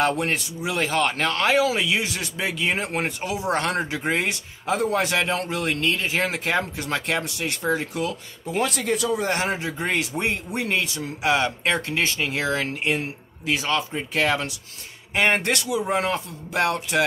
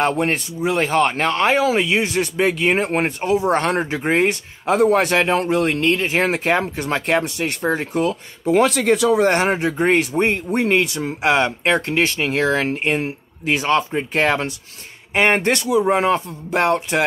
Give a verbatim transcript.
uh, when it's really hot. Now, I only use this big unit when it's over one hundred degrees. Otherwise, I don't really need it here in the cabin because my cabin stays fairly cool. But once it gets over that one hundred degrees, we, we need some uh, air conditioning here in, in these off-grid cabins. And this will run off of about... Uh,